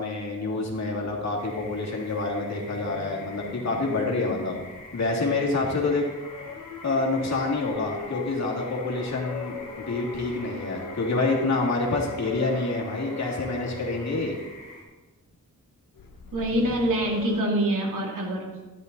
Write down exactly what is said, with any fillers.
में न्यूज़ में मतलब काफ़ी पॉपुलेशन के बारे में देखा जा रहा है, मतलब कि काफ़ी बढ़ रही है। मतलब वैसे मेरे हिसाब से तो देख नुकसान ही होगा, क्योंकि ज़्यादा पॉपुलेशन भी ठीक नहीं है, क्योंकि भाई इतना हमारे पास एरिया नहीं है भाई, कैसे मैनेज करेंगे। वही ना, लैंड की कमी है। और अगर